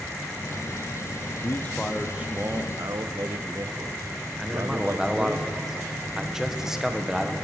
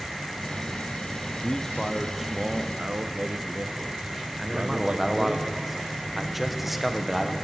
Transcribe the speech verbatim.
These fired small arrow-headed missiles. I'm in a monologue about a lot of things. I've just discovered that I don't